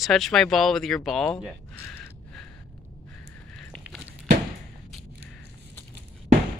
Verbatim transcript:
Touch my ball with your ball? Yeah.